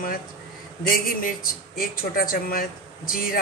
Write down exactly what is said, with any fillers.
देगी मिर्च एक छोटा चम्मच, जीरा